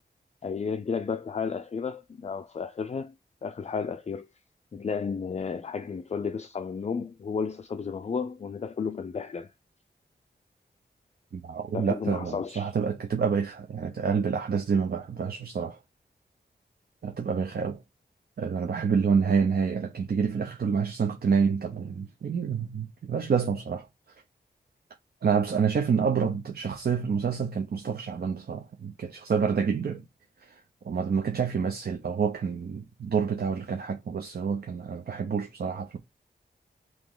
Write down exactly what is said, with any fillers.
هيجيلك بقى في الحلقة الأخيرة أو في آخرها، في آخر الحلقة الأخيرة بتلاقي إن الحاج متولي بيصحى من النوم وهو لسه صاب زي ما هو، وإن ده كله كان بيحلم. ده معقول؟ كله ما لا بصراحة حصلش. تبقى تبقى بايخة يعني، قلب الأحداث دي ما بحبهاش بصراحة. هتبقى بايخة أوي. أنا بحب اللي هو النهاية نهاية، لكن تيجي لي في الآخر تقول معلش أصل أنا كنت نايم. طب إيه؟ ملهاش لازمة بصراحة. أنا بس أنا شايف إن أبرد شخصية في المسلسل كانت مصطفى شعبان بصراحة، يعني كانت شخصية باردة جدا، وما ما كانش عارف يمثل، أو هو كان الدور بتاعه اللي كان حاكمه، بس هو كان أنا ما بحبوش بصراحة.